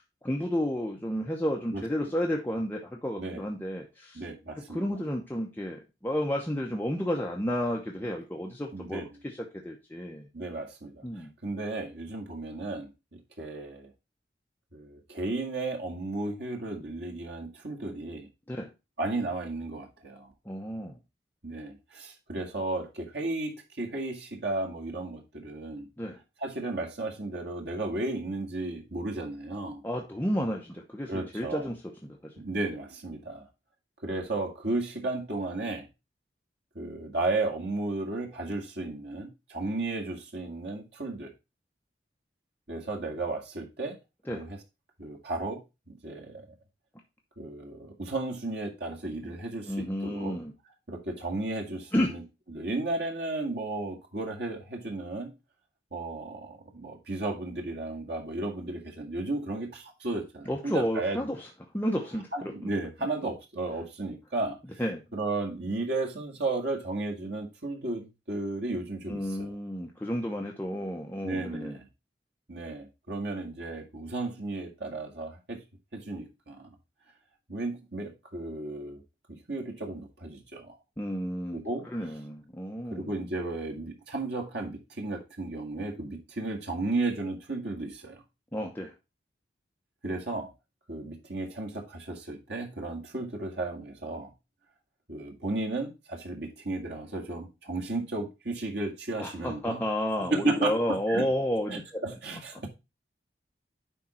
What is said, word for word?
공부도 좀 해서 좀 네. 제대로 써야 될 거 한데 할 것 같기도 네. 한데 네 뭐 그런 맞습니다. 것도 좀 좀 이렇게 마 말씀대로 좀 엄두가 잘 안 나기도 해요. 이거 어디서부터 뭘 네. 어떻게 시작해야 될지. 네 맞습니다. 음. 근데 요즘 보면은 이렇게 그 개인의 업무 효율을 늘리기 위한 툴들이 네. 많이 나와 있는 것 같아요. 어. 네. 그래서 이렇게 회의 특히 회의 시간 뭐 이런 것들은 네. 사실은 말씀하신 대로 내가 왜 있는지 모르잖아요. 아 너무 많아요 진짜. 그게 제일 제일 그렇죠. 짜증스럽습니다 사실. 네 맞습니다. 그래서 그 시간 동안에 그 나의 업무를 봐줄 수 있는 정리해 줄 수 있는 툴들 그래서 내가 왔을 때 그 네. 했 그 바로 인제 그 우선순위에 따라서 일을 해줄 수 있도록 음음. 그렇게 정리해 줄 수 있는 툴들 옛날에는 뭐 그거를 해 해 주는 뭐 뭐 비서분들이라든가 뭐 이런 분들이 계셨는데 요즘 그런 게 다 없어졌잖아요. 혼자 없죠. 다 해야 하나도 없어요. 한 명도 없습니다 한 그런 네. 분들. 하나도 없 어 없으니까 네. 그런 일의 순서를 정해 주는 툴들 들이 요즘 좀 있어요. 음. 그 정도만 해도 어 네네. 네네. 네. 그러면은 인제 그 우선순위에 따라서 해 주 해 주니까 웬 매 그 그 효율이 쪼금 높아지죠. 음. 그리고 그러네요. 어. 그리고 인제 왜 미 참석한 미팅 같은 경우에 그 미팅을 정리해 주는 툴들도 있어요. 어 네. 그래서 그 미팅에 참석하셨을 때 그런 툴들을 사용해서 그 본인은 사실 미팅에 들어가서 좀 정신적 휴식을 취하시면서 오히려 어 진짜